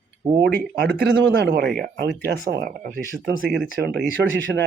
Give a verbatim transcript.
ഓടി അടുത്തിരുന്നുവെന്നാണ് പറയുക. ആ വ്യത്യാസമാണ്. ശിഷ്യത്വം സ്വീകരിച്ചുകൊണ്ട് ഈശോയുടെ ശിഷ്യനായി